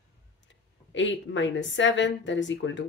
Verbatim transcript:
eight minus seven, that is equal to